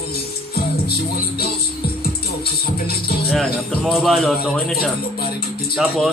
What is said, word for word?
Ayan, after mga balot, okay na siya. Tapos,